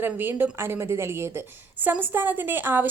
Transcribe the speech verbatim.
വീണ്ടും അനുമതി നൽകിയത്. സംസ്ഥാനത്തിന്റെ ആവശ്യം